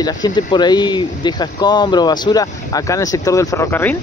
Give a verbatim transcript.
La gente por ahí deja escombros, basura, acá en el sector del ferrocarril.